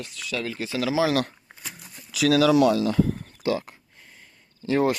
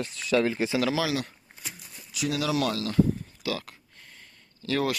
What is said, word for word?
Щавельки, це нормально чи не нормально? Так. І ось